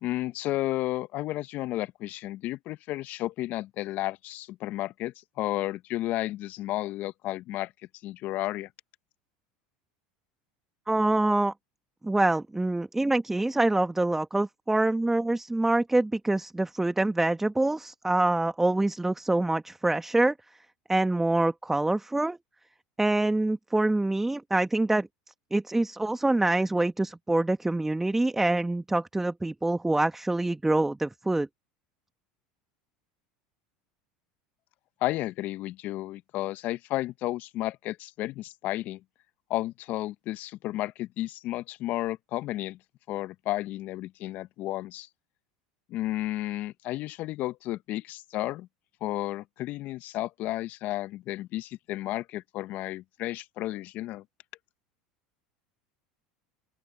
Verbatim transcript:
Mm, so I will ask you another question. Do you prefer shopping at the large supermarkets or do you like the small local markets in your area? Uh, well, mm, in my case, I love the local farmers market because the fruit and vegetables uh, always look so much fresher and more colorful. And for me, I think that it's it's also a nice way to support the community and talk to the people who actually grow the food. I agree with you because I find those markets very inspiring. Although the supermarket is much more convenient for buying everything at once. Mm, I usually go to the big store for cleaning supplies and then visit the market for my fresh produce, you know.